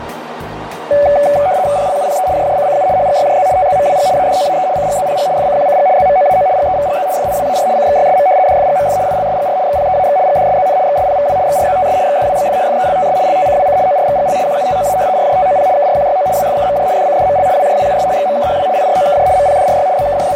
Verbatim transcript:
(no speech)